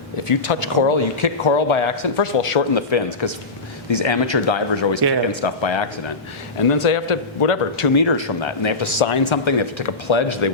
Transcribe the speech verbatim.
If you touch coral, you kick coral by accident, first of all, shorten the fins, because these amateur divers are always yeah. kicking stuff by accident. And then say you have to, whatever, two meters from that, and they have to sign something, they have to take a pledge, they